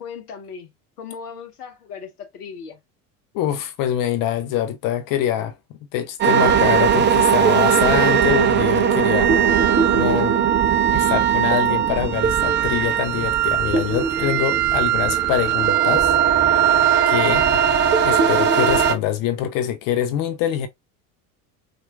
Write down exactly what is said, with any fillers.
Cuéntame, ¿cómo vamos a jugar esta trivia? Uf, pues mira, yo ahorita quería, de hecho te marcaba era porque estaba bastante aburrido y quería como estar con alguien para jugar esta trivia tan divertida. Mira, yo te tengo algunas preguntas que espero que respondas bien porque sé que eres muy inteligente.